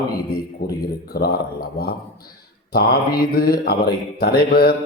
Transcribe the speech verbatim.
தாவீது கூறியிருக்கிறார் அல்லவா? தாவீது அவரை தலைவர்